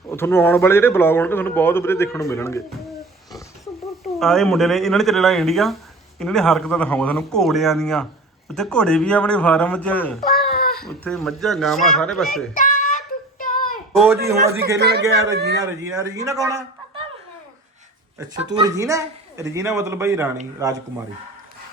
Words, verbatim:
ਉਹ ਤੁਹਾਨੂੰ ਆਉਣ ਵਾਲੇ ਜਿਹੜੇ ਬਲੌਗ ਹੋਣਗੇ ਤੁਹਾਨੂੰ ਬਹੁਤ ਵਧੀਆ ਦੇਖਣ ਨੂੰ ਮਿਲਣਗੇ। ਆ ਇਹ ਮੁੰਡੇ ਨੇ ਇਹਨਾਂ ਨੇ ਚੱਲਣਾ ਇੰਡੀਆ, ਇਹਨਾਂ ਨੇ ਹਰਕਤਾਂ ਦਿਖਾਉਂਗਾ ਤੁਹਾਨੂੰ ਘੋੜਿਆਂ ਦੀਆਂ। ਉੱਥੇ ਘੋੜੇ ਵੀ ਆਪਣੇ ਫਾਰਮ 'ਚ, ਉੱਥੇ ਮੱਝਾਂ ਗਾਵਾਂ ਸਾਰੇ ਪਾਸੇ। ਉਹ ਜੀ ਹੁਣ ਅਸੀਂ ਖੇਲਣ ਲੱਗੇ ਆ ਰਜੀਨਾ। ਰਜੀਨਾ ਰਜੀਨਾ ਕੌਣ ਆ? ਅੱਛਾ ਤੂੰ ਰਜੀਨਾ? ਰਜੀਨਾ ਮਤਲਬ ਬਈ ਰਾਣੀ, ਰਾਜਕੁਮਾਰੀ।